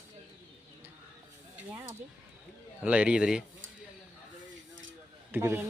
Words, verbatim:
ஏன் அப்படி நல்லா எரியுதுடி?